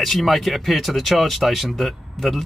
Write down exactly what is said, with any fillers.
actually make it appear to the charge station that the